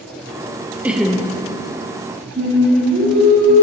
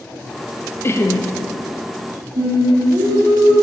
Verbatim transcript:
(no speech)